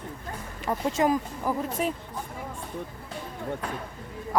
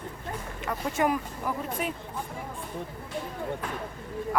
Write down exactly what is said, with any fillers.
А по чому огурці? сто двадцять.